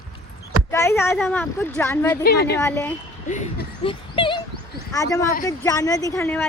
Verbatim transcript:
guys आज हम आपको जानवर दिखाने वाले हैं आज हम आपको जानवर दिखाने वाले